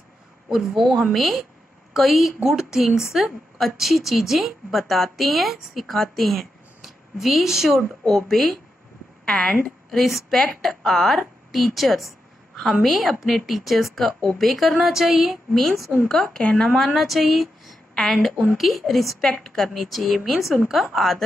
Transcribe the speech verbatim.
और वो हमें कई गुड थिंग्स, अच्छी चीज़ें बताते हैं, सिखाते हैं। वी शुड ओबे एंड रिस्पेक्ट आवर टीचर्स। हमें अपने टीचर्स का ओबे करना चाहिए, मीन्स उनका कहना मानना चाहिए, एंड उनकी रिस्पेक्ट करनी चाहिए, मीन्स उनका आदर